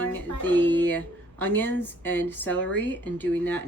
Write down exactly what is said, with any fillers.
the onions and celery and doing that